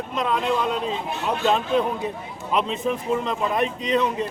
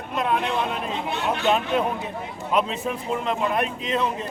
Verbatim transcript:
Number आने वाला नहीं। आप जानते होंगे, आप मिशन स्कूल में पढ़ाई किए होंगे।